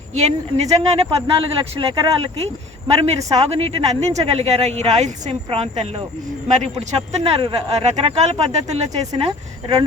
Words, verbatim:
ఎన్ నిజంగానే పద్నాలుగు లక్షల ఎకరాలకి మరి మీరు సాగునీటిని అందించగలిగారా ఈ రాయలసీమ ప్రాంతంలో? మరి ఇప్పుడు చెప్తున్నారు రకరకాల పద్ధతుల్లో చేసిన రెండు